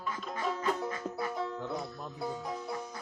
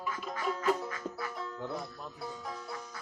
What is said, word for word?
ধরো মা